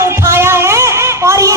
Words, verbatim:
उठाया है और ये